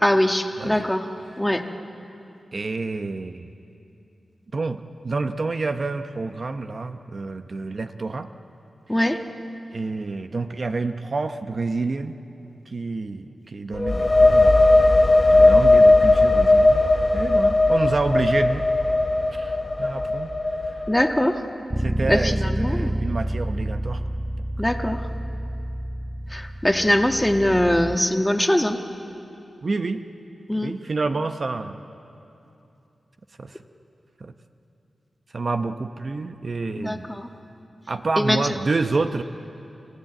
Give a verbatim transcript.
Ah oui, d'accord. Ouais. Et bon, dans le temps, il y avait un programme là euh, de lectorat. Ouais. Et donc, il y avait une prof brésilienne qui, qui donnait des cours de, de langue et de culture brésilienne. Et voilà, on nous a obligés, nous, d'apprendre. D'accord. Bah, C'était, finalement, c'était une matière obligatoire. d'accord. Bah, finalement, c'est une, euh, c'est une bonne chose, hein. Oui, oui, oui, Mm. finalement, ça, ça, ça, ça- ça m'a beaucoup plu. Et D'accord. à Et part moi, maintenant, deux autres